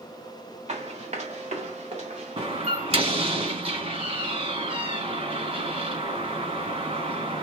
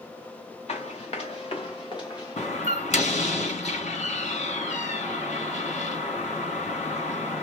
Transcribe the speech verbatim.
(no speech)